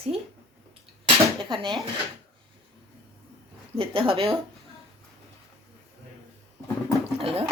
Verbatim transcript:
এখানে দিতে হবে